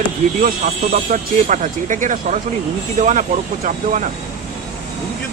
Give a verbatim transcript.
Video স্বাস্থ্য দপ্তর চেয়ে পাঠাচ্ছে, এটা কি এটা সরাসরি হুমকি দেওয়া না, পরোক্ষ চাপ দেওয়া না?